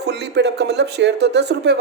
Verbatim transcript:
fully paid up का मतलब share तो दस रुपए